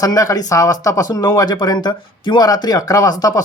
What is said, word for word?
संध्याकाळी सहा वाजतापासून नऊ वाजेपर्यंत किंवा रात्री अकरा वाजतापासून